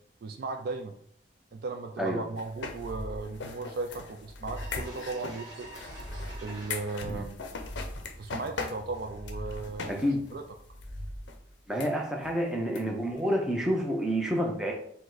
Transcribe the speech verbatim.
ويسمعك دايما. انت لما تبقى ايوه. موهوب والجمهور شايفك وبيسمعك، كل ده طبعا بيفرق في ال- في سمعتك يعتبر اكيد. وخبرتك. ما هي احسن حاجه ان ان جمهورك يشوفه يشوفك بعين